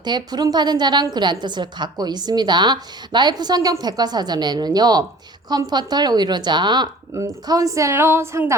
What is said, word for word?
부름받은 자란 그러한 뜻을 갖고 있습니다. 라이프 성경 백과사전에는요, 컴포터 위로자, 음, 카운셀러 상담